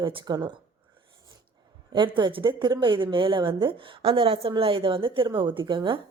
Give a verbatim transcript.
வச்சுக்கணும். எடுத்து வச்சுட்டு திரும்ப இது மேலே வந்து அந்த ரசமலாய் இதை வந்து திரும்ப ஊற்றிக்கோங்க.